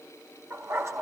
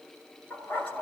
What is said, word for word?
(no speech)